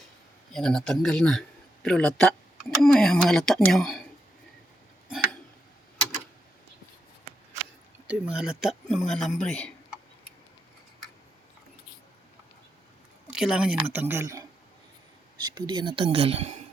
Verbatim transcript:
Yan na, natanggal na. Pero lata. May mga lata niya. Ito yung mga lata ng mga lambre. Kailangan yan matanggal. Kasi pag di yan natanggal,